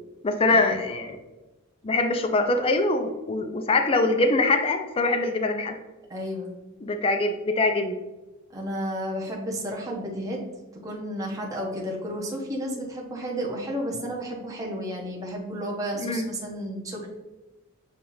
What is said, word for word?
بس انا بحب الشوكولاتات ايوه، و- وساعات لو الجبنه حادقه، بس انا بحب الجبنه الحادقه. ايوه. بتعجب بتعجبني. انا بحب الصراحه الباتيهات تكون حادقه وكده. الكرواسون في ناس بتحبه حادق وحلو، بس انا بحبه حلو يعني، بحبه اللي هو بقى صوص مم. مثلا شوكليت